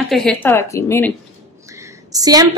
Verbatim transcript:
que es esta de aquí, miren. Siempre